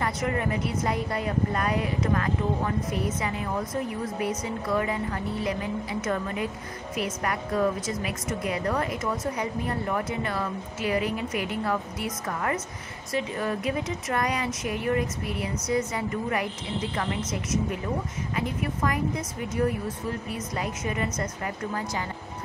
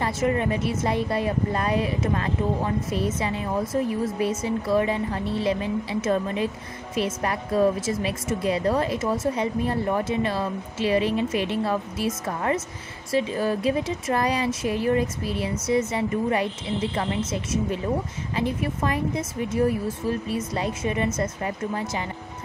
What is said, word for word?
natural remedies like I apply tomato on face, and I also use basin, curd and honey, lemon and turmeric face pack uh, which is mixed together. It also helped me a lot in um, clearing and fading of these scars. So uh, give it a try and share your experiences, and do write in the comment section below. And if you find this video useful, please like, share and subscribe to my channel.